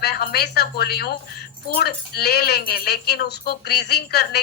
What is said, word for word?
मैं हमेशा बोली हूँ फूड ले लेंगे लेकिन उसको ग्रीजिंग करने